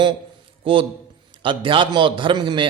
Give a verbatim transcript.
को अध्यात्म और धर्म में